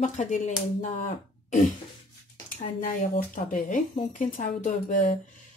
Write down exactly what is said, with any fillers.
المقادير اللي عندنا عندنا ياغورت طبيعي، ممكن تعوضوه